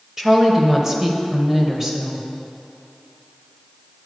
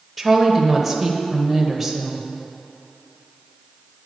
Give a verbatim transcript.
Charlie did not speak for a minute or so.